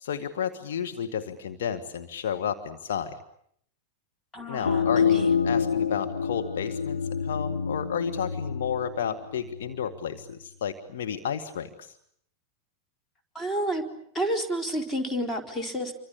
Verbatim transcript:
so your breath usually doesn't condense and show up inside. Now, are you asking about cold basements at home, or are you talking more about big indoor places, like maybe ice rinks? Well, I I was mostly thinking about places